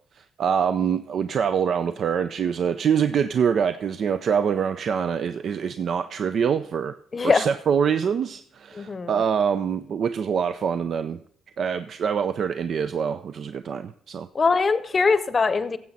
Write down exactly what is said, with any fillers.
Um, I would travel around with her, and she was a she was a good tour guide because you know traveling around China is is, is not trivial for for Yeah. several reasons. Mhm. Um, which was a lot of fun, and then uh, I went with her to India as well, which was a good time. So Well, I am curious about India.